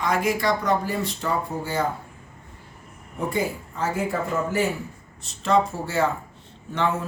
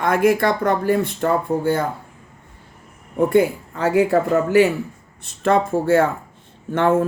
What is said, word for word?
आगे का problem stop हो गया। ओके, आगे का प्रॉब्लम स्टॉप हो गया। नाउ